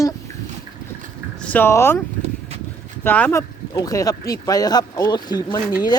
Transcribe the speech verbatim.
สองสามครับโอเคครับรีบไปเลยครับเอารถถีบมันหนีเลย